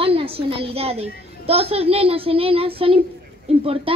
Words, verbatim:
nacionalidades. Todos os nenos e nenas son importantes